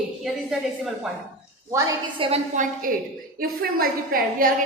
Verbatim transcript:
Here is the decimal point, one eighty-seven point eight. If we multiply, we are